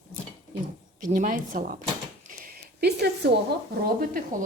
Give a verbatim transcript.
І піднімається лапа. Після цього робите холодильник.